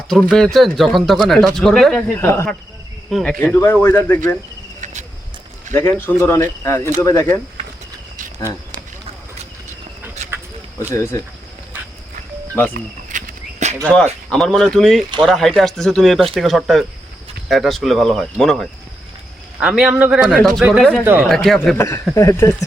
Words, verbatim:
Bathroom পেয়েছেন, যখন তখন অ্যাটাচ করবে। ইন্টু ভাই ওয়েদার দেখবেন, দেখেন সুন্দর অনেক। হ্যাঁ ইন্টু ভাই দেখেন, হ্যাঁ হয়েছে হয়েছে বাস। সোহাগ আমার মনে হয় তুমি ওরা হাইটে আসতেছে, তুমি এই পাশ থেকে শটটা অ্যাটাচ করলে ভালো হয় মনে হয়। আমি আমন করে অ্যাটাচ করবে, এটা কি আপনি